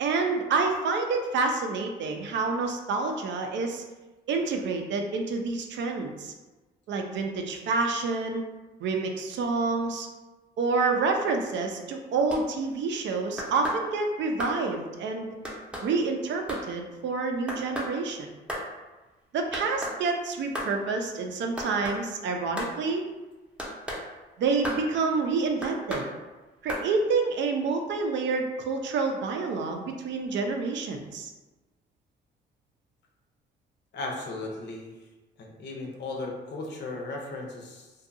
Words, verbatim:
And I find it fascinating how nostalgia is integrated into these trends, like vintage fashion, remix songs, or references to old T V shows often get revived and reinterpreted for a new generation. The past gets repurposed and sometimes, ironically, they become reinvented, creating a multi layered cultural dialogue between generations. Absolutely. And even older culture references